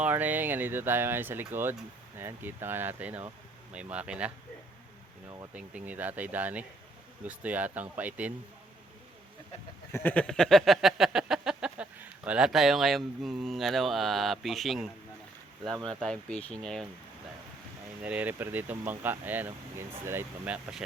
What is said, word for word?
Morning, andito tayo ngayon sa likod. Ayan, kita nga natin, oh. May makina. Kinukuting-ting ni Tatay Danny. Gusto yatang paitin. Wala tayo ngayon ano, uh, fishing. Wala muna tayong fishing ngayon. Ay nire-repair dito ang bangka. Ayan, oh, against the light. Mamaya pa siya